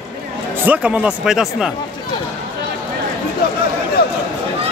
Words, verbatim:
Сузак командасы пайдасына.